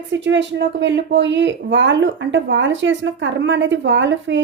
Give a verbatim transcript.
సిచ్యువేషన్లోకి వెళ్ళిపోయి వాళ్ళు అంటే వాళ్ళు చేసిన కర్మ అనేది వాళ్ళు ఫేస్